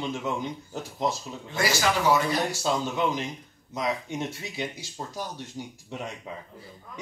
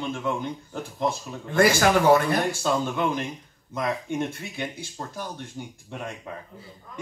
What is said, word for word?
de woning. Het was gelukkig een leegstaande woning, hè? Een leegstaande woning. Maar in het weekend is het portaal dus niet bereikbaar.